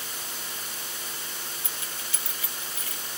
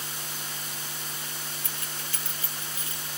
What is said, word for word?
(no speech)